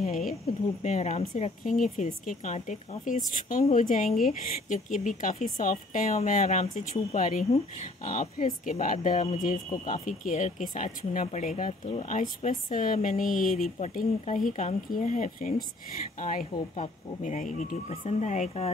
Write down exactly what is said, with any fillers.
है ये धूप में आराम से रखेंगे, फिर इसके कांटे काफ़ी स्ट्रॉन्ग हो जाएंगे, जो कि अभी काफ़ी सॉफ्ट हैं और मैं आराम से छू पा रही हूँ। फिर इसके बाद मुझे इसको काफ़ी केयर के साथ छूना पड़ेगा। तो आज बस मैंने ये रिपोर्टिंग का ही काम किया है फ्रेंड्स। आई होप आपको मेरा ये वीडियो पसंद आएगा।